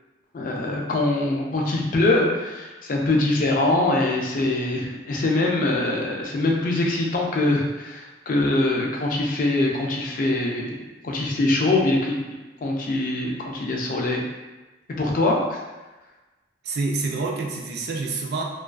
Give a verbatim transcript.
Heu, quand quand il pleut, c'est un peu différent et c'est et c'est même, heu, c'est même plus excitant que que quand il fait quand il fait quand il fait chaud ou bien qu quand il quand il y a soleil. Et pour toi? C'est c'est drôle que tu dises ça, j'ai souvent